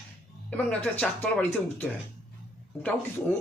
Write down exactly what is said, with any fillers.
এবং একটা চারতলা বাড়িতে উঠতে হয়। ওটাও কিন্তু